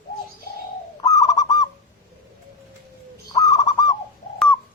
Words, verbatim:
(no speech)